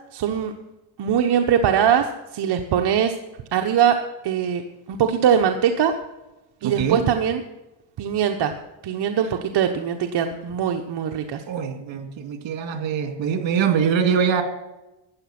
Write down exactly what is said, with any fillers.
son muy bien preparadas si les pones arriba eh, un poquito de manteca y okay. después también pimienta. Pimienta, un poquito de pimienta y quedan muy, muy ricas. Uy, me, me quedé ganas de... Me, me dio hambre, yo creo que voy a...